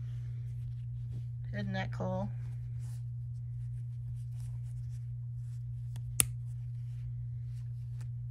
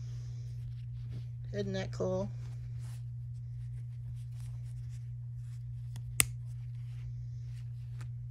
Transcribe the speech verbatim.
Isn't that cool?